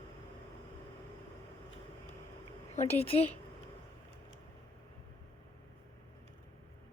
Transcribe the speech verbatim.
어디지?